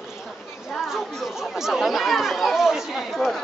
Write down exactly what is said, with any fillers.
È passata un attimo.